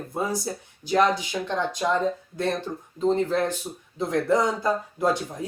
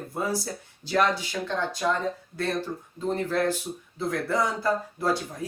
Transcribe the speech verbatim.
relevância de Adi Shankaracharya dentro do universo do Vedanta, do Advaita,